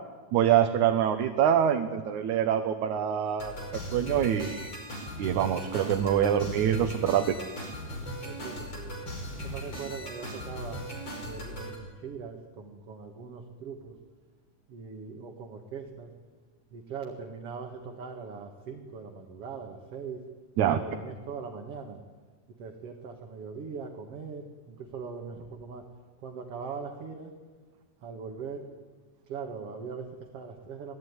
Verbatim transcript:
Voy a esperarme una horita, intentaré leer algo para el sueño y, y vamos, creo que me voy a dormir súper rápido. Yo me recuerdo que yo tocaba giras con, con algunos grupos y, o con orquestas y claro, terminabas de tocar a las cinco de la madrugada, a las seis, ya. Y dormías toda la mañana y te despiertas a mediodía a comer, incluso lo dormías un poco más. Cuando acababa la gira, al volver, claro, había veces que estaba a las tres de la